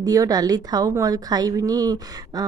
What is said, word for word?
दियो डाली थाओ मु खाइबिनी